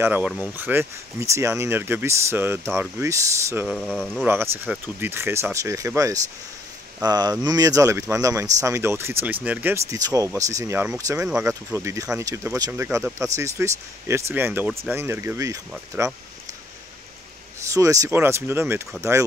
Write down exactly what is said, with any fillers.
არა ვარ მომხრე მიწიანი ენერგების დარგვის ნუ რაღაც ახლა თუ დიდ ხეს არ შეეხება ეს ნუ მიეძალებით მანდამაინც სამი და ოთხი წლის ენერგებს დიდ სხვაობას ისინი არ მოგცემენ მაგათ უფრო დიდი ხანი ჭირდება შემდეგ ადაპტაციისთვის ერთწლიანი და ორწლიანი ენერგები იხმართ რა სულ ეს იყო რაც მინდოდა მეთქვა